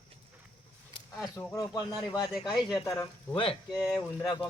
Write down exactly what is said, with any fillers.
આ છોકરો પડનારી વાત એક આવી છે તારમ હોય કે ઉંદરા